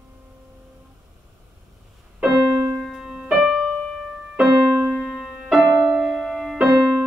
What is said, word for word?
(no speech)